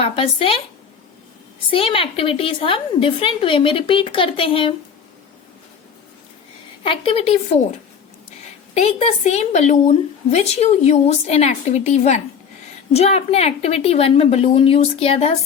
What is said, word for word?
वापस से same activities हम डिफरेंट वे में रिपीट करते हैं। Activity four, take the same balloon which you used in activity one. जो आपने एक्टिविटी वन में बलून यूज किया था